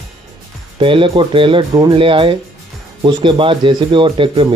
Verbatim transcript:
पहले को ट्रेलर ढूंढ ले आए, उसके बाद जेसीबी और ट्रैक्टर